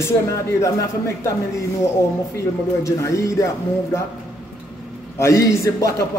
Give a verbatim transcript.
So I'm not doing that. I'm not going to make Tommy Lee know how I feel I do. You know, he that move that. I easy butt up